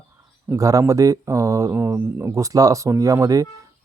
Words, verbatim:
घरामध्ये घुसला असून यामध्ये